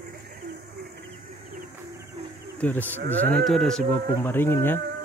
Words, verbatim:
Itu ada, di sana itu ada sebuah pompa ringin ya.